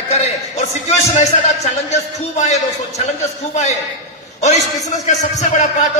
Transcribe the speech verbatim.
करें। और सिचुएशन ऐसा था, चैलेंजेस खूब आए दोस्तों, चैलेंजेस खूब आए। और इस बिजनेस का सबसे बड़ा पार्ट